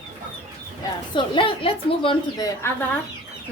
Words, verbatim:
Yeah, so let, let's move on to the other